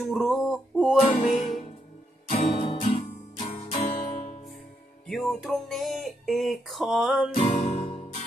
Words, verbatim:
รู้ว่ามีอยู่ตรงนี้อีกคน